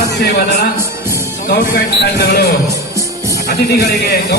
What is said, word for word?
ಸೇವನ government ತಂಡಗಳು ಅತಿಥಿಗಳಿಗೆ